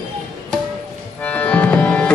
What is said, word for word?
(no speech)